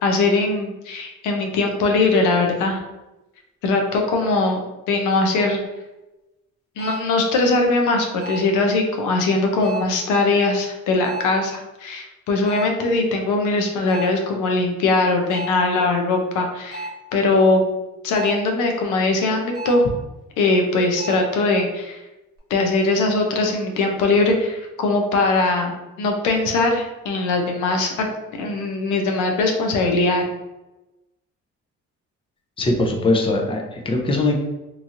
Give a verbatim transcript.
hacer en, en mi tiempo libre, la verdad. Trato como de no hacer, no, no estresarme más, por decirlo así, co- haciendo como más tareas de la casa. Pues obviamente sí tengo mis responsabilidades como limpiar, ordenar, lavar ropa, pero saliéndome de como de ese ámbito, eh, pues trato de, de hacer esas otras en mi tiempo libre como para no pensar en las demás, ac- en mis demás responsabilidades. Sí, por supuesto. Eh, Creo que es una